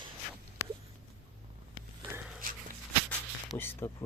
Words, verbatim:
Ось так